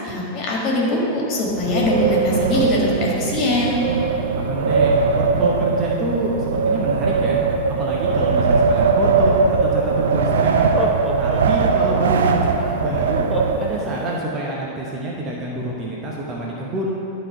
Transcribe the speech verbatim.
Tahapnya apa nih Bu, supaya dokumentasinya juga tetap efisien? Paham deh. Workflow kerja itu sepertinya menarik ya, apalagi kalau bisa sekalian foto atau catat tugas sederhana. Tapi kalau baru bikin baru, ada saran supaya adaptasinya tidak ganggu rutinitas utama di kebun?